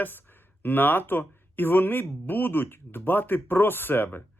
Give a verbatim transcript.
НАТО, і вони будуть дбати про себе.